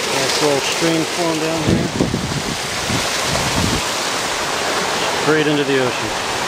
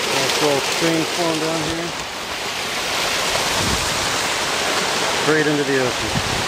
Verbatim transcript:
Nice little stream flowing down here. Straight into the ocean.